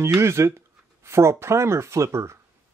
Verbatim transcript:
Use it for a primer flipper.